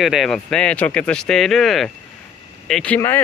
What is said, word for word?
でもですね、直結している駅前